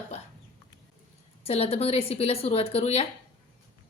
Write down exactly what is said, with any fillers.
चला तर मग रेसिपीला सुरुवात करूया.